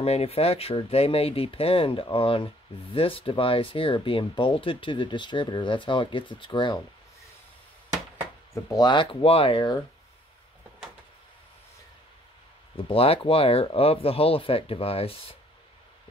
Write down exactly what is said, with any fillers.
manufactured, they may depend on this device here being bolted to the distributor. That's how it gets its ground. The black wire, the black wire of the Hall effect device